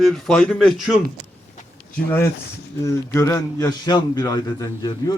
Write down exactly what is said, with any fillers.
Bir faili meçhul cinayet e, gören, yaşayan bir aileden geliyor.